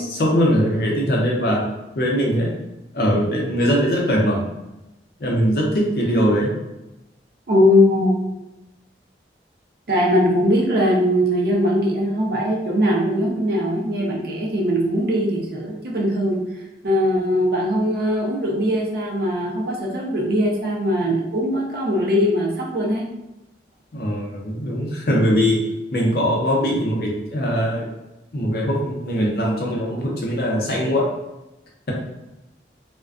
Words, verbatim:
sốc luôn ở cái tinh thần ấy, và lúc đấy mình sẽ ở đấy, người dân đấy rất cởi mở. Nên là mình rất thích cái điều đấy. Ồ, tại mình cũng biết là người dân bản địa không phải chỗ nào cũng giống chỗ nào ấy. Nghe bạn kể thì mình cũng đi thiệt sự, chứ bình thường à, bạn không uh, uống rượu bia hay sao mà không có sở thích rượu bia hay sao mà uống mới có một ly mà sốc luôn ấy. Ờ, đúng. Bởi vì mình có, có bị một cái uh, một cái hội mình nằm trong một hội chứng là say muộn.